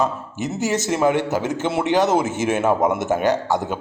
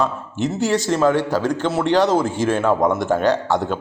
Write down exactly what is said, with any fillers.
இந்திய சினிமாவிலே தவிர்க்க முடியாத ஒரு ஹீரோயினாக வளர்ந்துட்டாங்க. அதுக்கப்புறம்